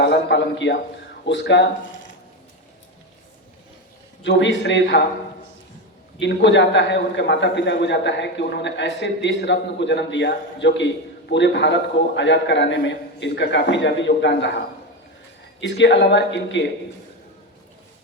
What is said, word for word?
लालन पालन किया, उसका जो भी श्रेय था इनको जाता है, उनके माता पिता को जाता है कि उन्होंने ऐसे देश रत्न को जन्म दिया जो कि पूरे भारत को आज़ाद कराने में इनका काफ़ी ज़्यादा योगदान रहा। इसके अलावा इनके